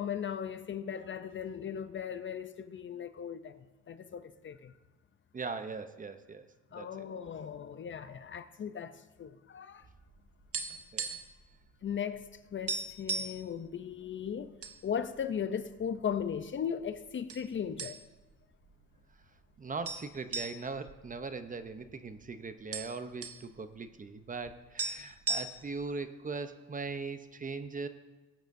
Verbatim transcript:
And now you're saying that rather than, you know, where where used to be in like old times. That is what you're stating. Yeah, yes, yes, yes. That's it. Oh, yeah, yeah. Actually, that's true. Yes. Next question would be, what's the weirdest food combination you ex- secretly enjoy? Not secretly. I never never enjoyed anything in secretly. I always do publicly. But as you request my stranger